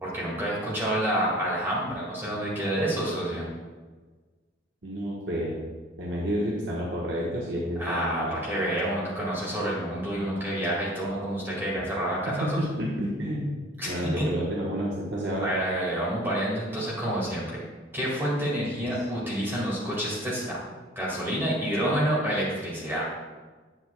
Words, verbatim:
Porque nunca había escuchado la Alhambra, no sé dónde queda eso, socio. No, pues, déjame decirte que está en lo correcto, sí es esa Ah, para Alhambra. que vea uno que conoce sobre el mundo y uno que viaja y todo, uno como usted que queda encerrado en la casa, socio. Bueno, pues pregúnteme una usted entonces ahora. Hágale, hágale, vamos variando entonces como siempre. ¿Qué fuente de energía utilizan los coches Tesla? ¿Gasolina, hidrógeno o electricidad?